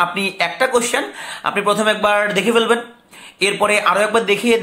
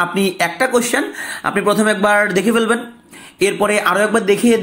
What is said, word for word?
আপনি একটা কোশ্চেন আপনি প্রথমে একবার দেখে ফেলবেন, এরপরে আরো একবার দেখিয়ে